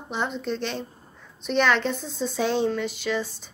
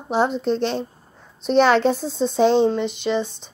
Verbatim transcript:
loves a good game. So yeah, I guess it's the same. It's just